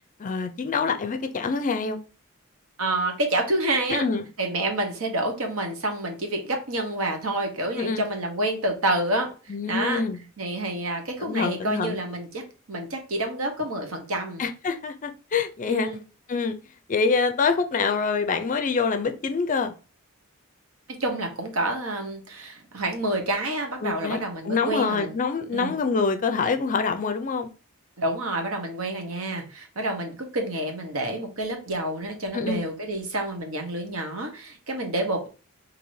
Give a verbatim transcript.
Ờ, chiến đấu lại với cái chảo thứ hai hông? Ờ, cái chảo thứ hai á, Ừm. thì mẹ mình sẽ đổ cho mình xong mình chỉ việc gắp nhân vào thôi, kiểu Ừm, như, cho ừm. mình làm quen từ từ á. Đó, Ừm. thì thì, à, cái khúc Cẩn này thận, thì cẩn coi như thận. là mình chắc mình chắc chỉ đóng góp có mười phần trăm. Vậy hả? Ừm. Ừm, vậy, ờ, tới khúc nào rồi bạn mới đi vô làm bếp chính cơ? Nói chung là cũng cỡ, ờm, khoảng mười cái á, bắt mười đầu là bắt cái, đầu mình cũng mới nóng quen rồi rồi, mình nóng nóng ừm. trong người, cơ thể cũng khởi động rồi, đúng hông? Đúng rồi, bắt đầu mình quen rồi nha. Bắt đầu mình rút kinh nghiệm mình để một cái lớp dầu nó cho nó Ừm, ừm. đều cái đi, xong rồi mình vặn lửa nhỏ, cái mình để bụt.